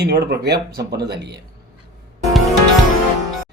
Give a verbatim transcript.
निवड प्रक्रिया संपन्न झाली आहे.